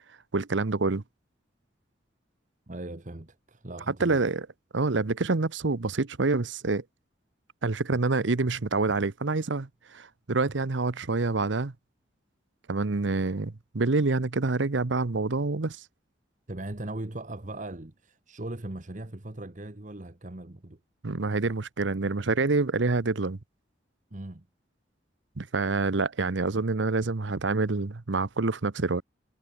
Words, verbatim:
والكلام ده كله. ايوه فهمتك، لا حتى خطير. ال- اه الابلكيشن نفسه بسيط شويه، بس آه، الفكره ان انا ايدي مش متعود عليه، فانا عايز أ- دلوقتي يعني هقعد شويه بعدها كمان آه، بالليل يعني كده هراجع بقى على الموضوع وبس. طب يعني انت ناوي توقف بقى الشغل في المشاريع في الفترة الجاية دي ولا هتكمل برضه؟ ما هي دي المشكله، ان المشاريع دي بيبقى ليها ديدلاين. امم. فلا يعني اظن ان انا لازم هتعامل مع كله في نفس الوقت.